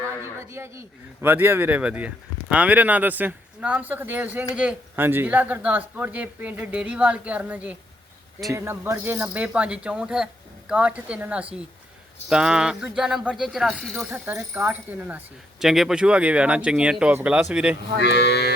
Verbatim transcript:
ਹਾਂਜੀ ਵਧੀਆ ਜੀ। ਵਧੀਆ ਵੀਰੇ ਵਧੀਆ। ਹਾਂ ਵੀਰੇ ਨਾਂ ਦੱਸ। ਨਾਮ ਸੁਖਦੇਵ ਸਿੰਘ ਜੀ। ਹਾਂਜੀ ਜ਼ਿਲ੍ਹਾ ਗੁਰਦਾਸਪੁਰ ਜੀ, ਪਿੰਡ ਡੇਰੀਵਾਲ ਕਰਨ ਜੀ ਤੇ ਨੰਬਰ ਜੇ ਨੱਬੇ ਪੰਜ ਚੌਂਹਠ ਇਕਾਹਠ ਤਿੰਨ ਉਨਾਸੀ। ਤਾਂ ਦੂਜਾ ਨੰਬਰ ਜੇ ਚੁਰਾਸੀ ਦੋ ਅਠੱਤਰ ਇਕਾਹਠ ਤਿੰਨ ਉਨਾਸੀ। ਚੰਗੇ ਪਸ਼ੂ ਆ ਗਏ ਵਿਆਣਾ, ਚੰਗੀਆਂ ਟੌਪ ਕਲਾਸ ਵੀਰੇ।